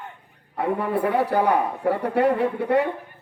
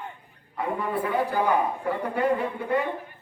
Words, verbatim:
అభిమానులు కూడా చాలా శ్రద్ధతో ఓపికతో